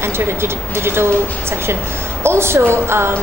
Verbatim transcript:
enter the digi digital section. Also, um,